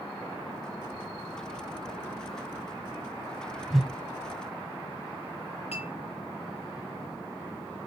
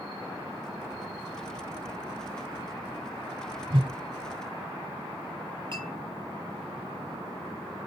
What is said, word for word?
(no speech)